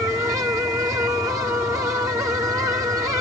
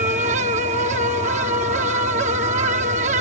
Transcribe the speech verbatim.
(no speech)